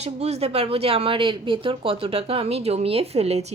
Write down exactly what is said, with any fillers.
বুঝতে পারবো যে আমার এর ভেতর কত টাকা আমি জমিয়ে ফেলেছি।